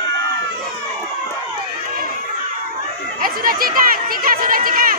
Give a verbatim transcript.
Eh sudah Cika, Cika sudah Cika.